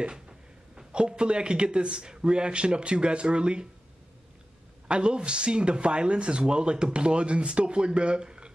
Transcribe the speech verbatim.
Hopefully I could get this reaction up to you guys early. I love seeing the violence as well, like the blood and stuff like that.